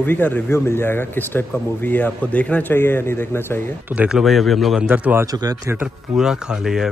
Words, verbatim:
Movie का review मिल जाएगा, किस टाइप का मूवी है, आपको देखना चाहिए या नहीं देखना चाहिए। तो देख लो भाई, अभी हम लोग अंदर तो आ चुके हैं, थिएटर पूरा खाली है।